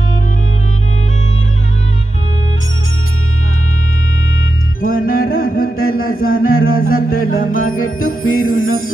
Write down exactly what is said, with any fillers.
जाणार जातला मागे तू फिरू नको.